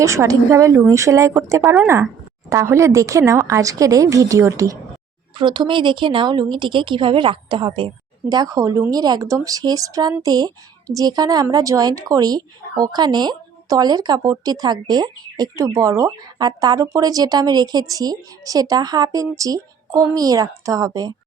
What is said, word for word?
সঠিকভাবে লুঙ্গি সেলাই করতে পারো না? তাহলে দেখে নাও আজকের এই ভিডিওটি। প্রথমেই দেখে নাও লুঙ্গিটিকে কিভাবে রাখতে হবে। দেখো লুঙ্গির একদম শেষ প্রান্তে যেখানে আমরা জয়েন্ট করি ওখানে তলের কাপড়টি থাকবে একটু বড়, আর তার উপরে যেটা আমি রেখেছি সেটা হাফ ইঞ্চি কমিয়ে রাখতে হবে।